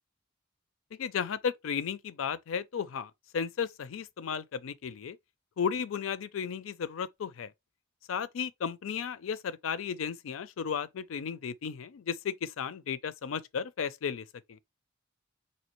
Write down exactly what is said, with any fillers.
देखिए, जहाँ तक ट्रेनिंग की बात है तो हाँ, सेंसर सही इस्तेमाल करने के लिए थोड़ी बुनियादी ट्रेनिंग की ज़रूरत तो है। साथ ही कंपनियां या सरकारी एजेंसियां शुरुआत में ट्रेनिंग देती हैं, जिससे किसान डेटा समझकर फैसले ले सकें।